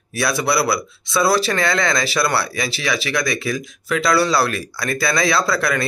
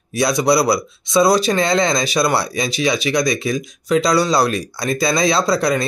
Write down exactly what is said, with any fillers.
याचबरोबर सर्वोच्च न्यायालयाने शर्मा यांची याचिका देखील फेटाळून लावली आणि त्यांना या प्रकरणी